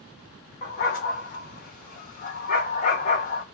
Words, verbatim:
(no speech)